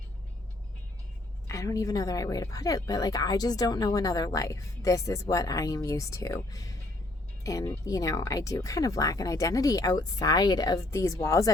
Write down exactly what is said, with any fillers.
I don't even know the right way to put it, but like, I just don't know another life. This is what I am used to. And, you know, I do kind of lack an identity outside of these walls.